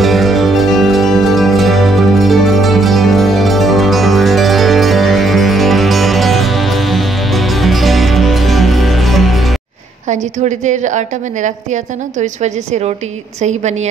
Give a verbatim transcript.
हाँ जी, थोड़ी देर आटा मैंने रख दिया था ना, तो इस वजह से रोटी सही बनी है।